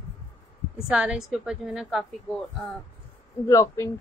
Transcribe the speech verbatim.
ये सारा इसके ऊपर जो है ना काफ़ी ग्लॉक प्रिंट